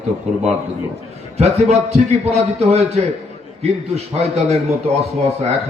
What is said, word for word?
করবার জন্য। ফ্যাসিবাদ ঠিকই পরাজিত হয়েছে, কিন্তু শয়তানের মতো অসওয়াসা